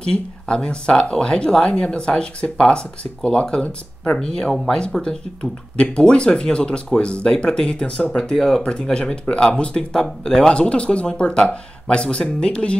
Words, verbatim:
que a mensagem, o headline é a mensagem que você passa, que você coloca antes, para mim é o mais importante de tudo. Depois vai vir as outras coisas. Daí para ter retenção, para ter, para ter engajamento, a música tem que estar, daí as outras coisas vão importar. Mas se você negligenciar